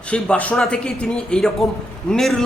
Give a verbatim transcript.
সেই বাসনা থেকেই তিনি এইরকম নির্লজ্জ